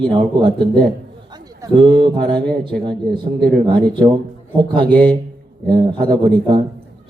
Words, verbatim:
나올 것 같던데 그 바람에 제가 이제 성대를 많이 좀 혹하게 하다 보니까